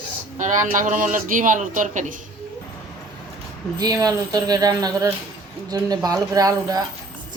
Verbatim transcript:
রান্না করব হলো ডিম আলুর তরকারি। ডিম আলুর তরকারি রান্না করার জন্য ভালো করে আলুটা